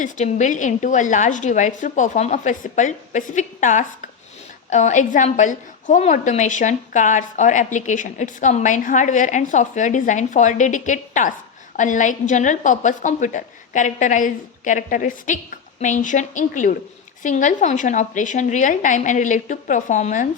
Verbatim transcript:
system built into a large device to perform a specific task. Uh, example, home automation, cars or application. It's combine hardware and software designed for dedicated tasks, unlike general purpose computer. Characterize, characteristic mention include single function operation, real time and relative performance,